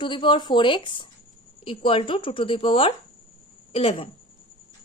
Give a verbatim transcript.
to the power four x equal to two to the power eleven.